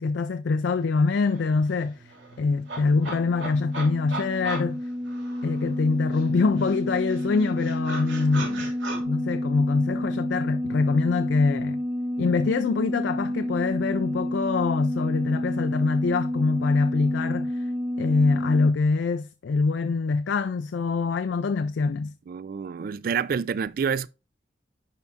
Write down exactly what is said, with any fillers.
si estás estresado últimamente, no sé, este, algún problema que hayas tenido ayer, eh, que te interrumpió un poquito ahí el sueño, pero mm, no sé, como consejo yo te re- recomiendo que investigues un poquito, capaz que podés ver un poco sobre terapias alternativas como para aplicar eh, a lo que es el buen descanso. Hay un montón de opciones. Oh, el terapia alternativa es